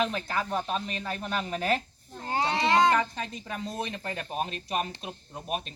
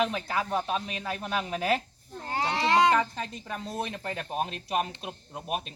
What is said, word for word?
mày cắt vào toàn miền ấy mà năng mày nè chẳng chừng bằng cắt ngay ti pram môi nè phải để bỏ nghiệp chom cục robot